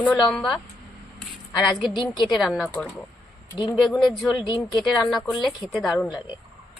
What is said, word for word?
শুকনো লম্বা আর আজকে ডিম কেটে রান্না করব। ডিম বেগুনের ঝোল ডিম কেটে রান্না করলে খেতে দারুণ লাগে।